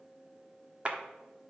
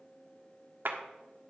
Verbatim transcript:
(no speech)